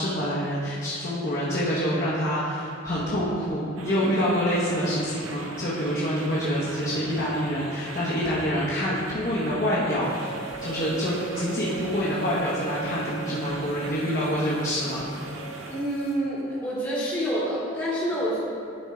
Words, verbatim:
是荷兰人，是中国人，这个就让他很痛苦。你有遇到过类似的事情吗？就比如说你会觉得自己是意大利人，但是意大利人看通过你的外表，就是就仅仅通过你的外表在那看你是哪国人，你遇到过这种事吗？嗯，我觉得是有的，但是呢，我